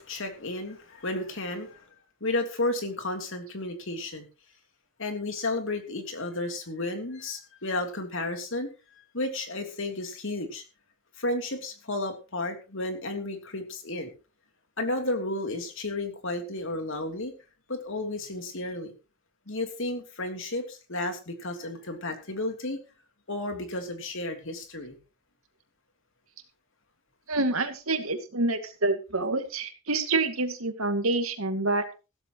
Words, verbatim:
check in when we can without forcing constant communication. And we celebrate each other's wins without comparison, which I think is huge. Friendships fall apart when envy creeps in. Another rule is cheering quietly or loudly, but always sincerely. Do you think friendships last because of compatibility or because of shared history? Hmm, I'd say it's a mix of both. History gives you foundation, but